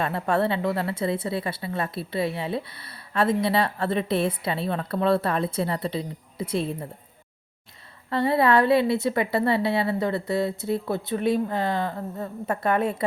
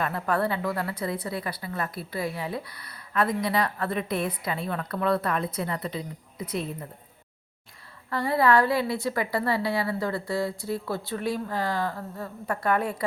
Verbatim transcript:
അപ്പോൾ അത് രണ്ടു മൂന്നെണ്ണം ചെറിയ ചെറിയ കഷ്ണങ്ങളാക്കി ഇട്ട് കഴിഞ്ഞാൽ അതിങ്ങനെ അതൊരു ടേസ്റ്റാണ് ഈ ഉണക്കമുളക് താളിച്ചതിനകത്തോട്ട് ഇട്ട് ചെയ്യുന്നത്. അങ്ങനെ രാവിലെ എണീച്ച് പെട്ടെന്ന് തന്നെ ഞാൻ എന്തോ എടുത്ത് ഇച്ചിരി കൊച്ചുള്ളിയും തക്കാളിയൊക്കെ